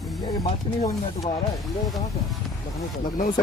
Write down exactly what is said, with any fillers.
बात नहीं समझ में आ रहा है। लखनऊ से